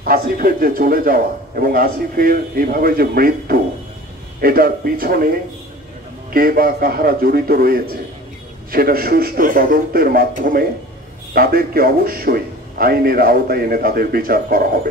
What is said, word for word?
আসিফের যে চলে যাওয়া এবং আসিফের এইভাবে যে মৃত্যু, এটার পিছনে কে বা কাহারা জড়িত রয়েছে সেটা সুষ্ঠু তদন্তের মাধ্যমে তাদেরকে অবশ্যই আইনের আওতায় এনে তাদের বিচার করা হবে।